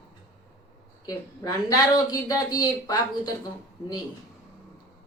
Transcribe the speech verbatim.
કે ભંડારો કીધાથી પાપ ઉતરતો નહીં.